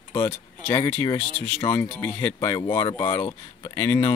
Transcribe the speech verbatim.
But Jagger T-Rex is too strong to be hit by a water bottle, but any known